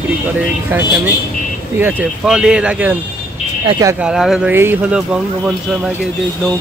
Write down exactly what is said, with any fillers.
বিক্রি করে এখানে, ঠিক আছে। ফলে দেখেন একাকার। আর হলো এই হলো বঙ্গবন্ধু আমাকে যে নৌকা